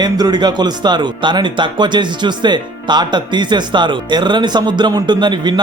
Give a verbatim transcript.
మహేంద్రుడిగా కొలుస్తారు. తనని తక్కువ చేసి చూస్తే తాట తీసేస్తారు. ఎర్రని సముద్రం ఉంటుందని విన్నా